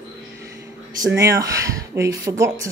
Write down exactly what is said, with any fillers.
So now we forgot to